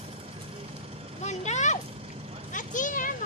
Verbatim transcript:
Mình đâu? À, chia ra.